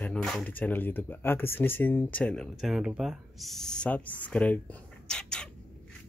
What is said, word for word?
dan nonton di channel YouTube Agus Nisin Channel. Jangan lupa subscribe.